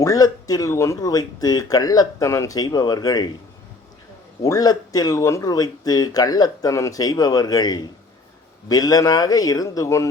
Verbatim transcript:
உள்ளத்தில் ஒன்று வைத்து கள்ளத்தனம் செய்பவர்கள் உள்ளத்தில் ஒன்று வைத்து கள்ளத்தனம் செய்பவர்கள் வில்லனாக இருந்து கொண்டு